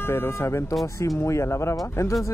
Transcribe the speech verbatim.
pero se aventó así muy a la brava. Entonces